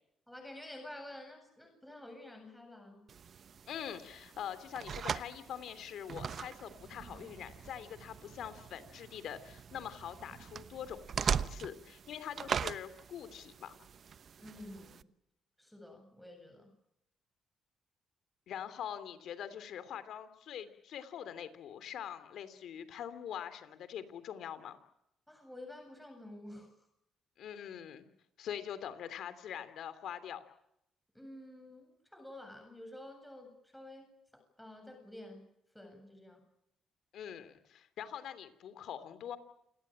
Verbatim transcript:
好吧，感觉有点怪怪的，那那不太好晕染开吧？嗯，呃，就像你说的，它一方面是我猜测不太好晕染，再一个它不像粉质地的那么好打出多种层次，因为它就是固体嘛。嗯，是的，我也觉得。然后你觉得就是化妆最最后的那步上类似于喷雾啊什么的这步重要吗？啊，我一般不上喷雾。嗯，所以就等着它自然的花掉。嗯，差不多吧，有时候就稍微呃再补点粉，就这样。嗯，然后那你补口红多？